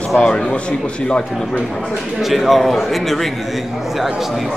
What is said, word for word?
Sparring, what's he, what's he like in the ring? Oh, in the ring, he's actually